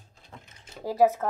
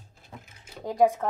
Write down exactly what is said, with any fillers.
It just got